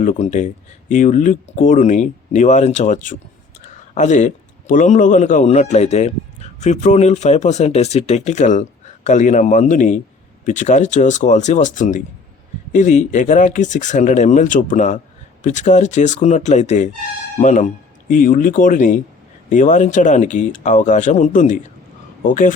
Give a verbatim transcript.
చల్లుకుంటే ఈ ఉల్లి కోడుని నివారించవచ్చు. అదే పొలంలో కనుక ఉన్నట్లయితే fipronil five percent SC technical కలిగిన మందుని పిచికారీ చేసుకోవాల్సి వస్తుంది. ఇది ఎకరాకి సిక్స్ హండ్రెడ్ ఎంఎల్ చొప్పున పిచికారీ చేసుకున్నట్లయితే మనం ఈ ఉల్లికోడిని నివారించడానికి అవకాశం ఉంటుంది. ఓకే.